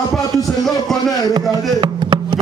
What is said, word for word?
Pas tous ces gars qu'on a regardé.